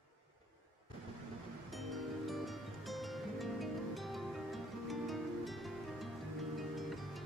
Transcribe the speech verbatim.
(no speech)